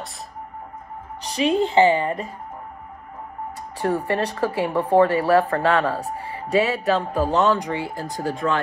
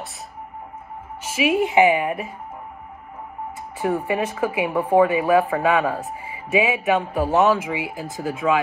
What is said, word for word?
She had to finish cooking before they left for Nana's. Dad dumped the laundry into the dryer.